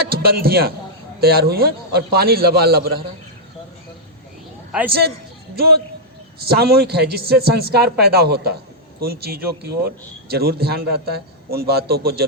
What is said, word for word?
आठ बंधियां तैयार हुई हैं और पानी लबालब रह रहा है। ऐसे जो सामूहिक है जिससे संस्कार पैदा होता है उन चीज़ों की ओर जरूर ध्यान रहता है, उन बातों को